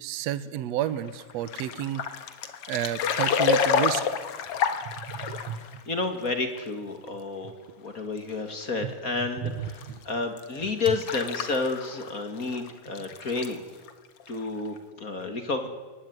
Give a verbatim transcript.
Self environments for taking a calculated risk. You know, very true, uh, whatever you have said. And uh, leaders themselves uh, need uh, training to uh, recog-